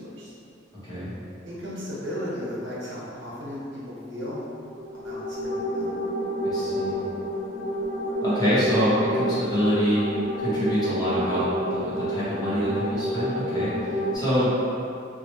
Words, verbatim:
source. Income stability affects how confident people feel about saving money. I see. Okay, so income stability contributes a lot about the, the type of money that people spend. Okay. So